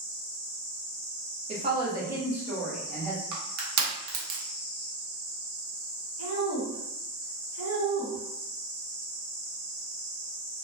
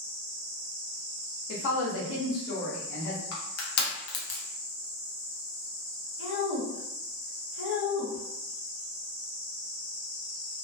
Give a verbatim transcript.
It follows a hidden story and has... Help! Help!